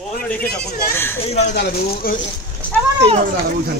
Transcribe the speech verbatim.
ওগুলো রেখে যখন এইভাবে দাঁড়াবে এইভাবে দাঁড়াবে ওইখানে